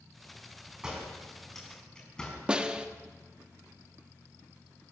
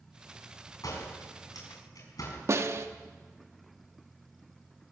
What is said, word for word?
(no speech)